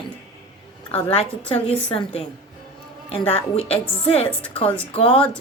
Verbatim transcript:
I'd like to tell you something, and that we exist because God